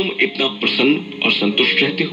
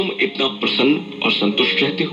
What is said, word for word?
तुम इतना प्रसन्न और संतुष्ट रहते हो।